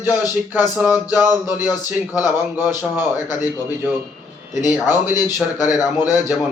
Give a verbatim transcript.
শিক্ষা সনদ জাল, দলীয় শৃঙ্খলা ভঙ্গ সহ একাধিক অভিযোগ তিনি আওয়ামী লীগ সরকারের আমলে যেমন